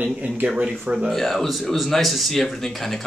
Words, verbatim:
and get ready for the... Yeah, it was, it was nice to see everything kind of